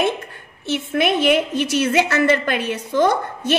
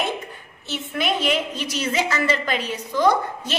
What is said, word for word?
इसमें ये ये चीजें अंदर पड़ी है, सो ये